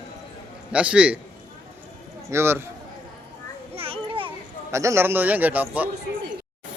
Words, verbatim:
அஸ்வி இவர் அதான் நடந்தது ஏன் கேட்டேன் அப்பா